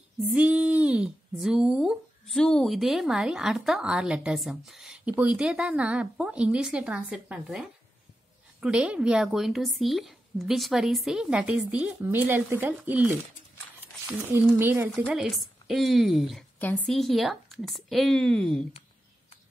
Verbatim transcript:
ஜீ zoo zoo இதே மாதிரி அடுத்த ஆறு லெட்டர்ஸ். இப்போ இதே தான் நான் இப்போ இங்கிலீஷில் ட்ரான்ஸ்லேட் பண்ணுறேன். Today we are going to C which varisay, that is the male எழுத்துக்கள் இல். In male எழுத்துக்கள் it's ill. Can see here it's ill.